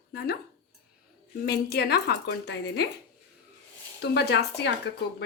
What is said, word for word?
ನಾನು ಮೆಂತ್ಯನ ಹಾಕ್ಕೊಳ್ತಾ ಇದ್ದೀನಿ. ತುಂಬ ಜಾಸ್ತಿ ಹಾಕಕ್ಕೆ ಹೋಗ್ಬೇಡಿ.